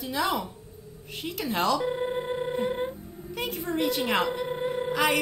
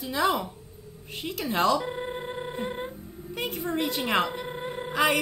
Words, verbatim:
to know. She can help. Thank you for reaching out. I